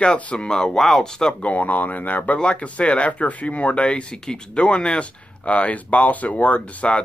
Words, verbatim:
got some uh, wild stuff going on in there. But like I said, after a few more days, he keeps doing this. Uh, his boss at work decides